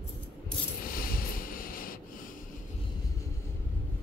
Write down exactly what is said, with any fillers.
(no speech)